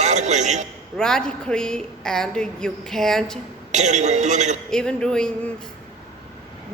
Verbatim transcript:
radically, radically, and you can't can't even do anything. Even doing